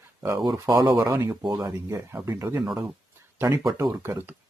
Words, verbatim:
ஒரு ஃபாலோவராக நீங்கள் போகாதீங்க அப்படின்றது என்னோட தனிப்பட்ட ஒரு கருத்து.